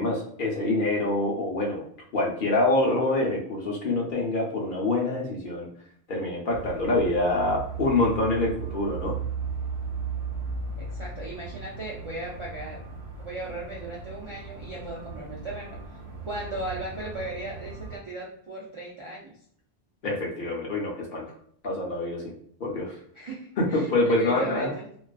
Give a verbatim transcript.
más ese dinero o bueno, cualquier ahorro de recursos que uno tenga por una buena decisión termina impactando la vida un montón en el futuro, ¿no? Exacto, imagínate, voy a pagar, voy a ahorrarme durante un año y ya puedo comprarme el terreno, cuando al banco le pagaría esa cantidad por treinta años. Efectivamente, uy no, qué espanto, pasar la vida así, por Dios. Pues, pues no, nada. Definitivamente.